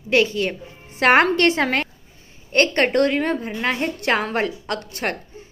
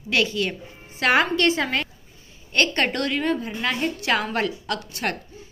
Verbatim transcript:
देखिए, शाम के समय एक कटोरी में भरना है चावल अक्षत।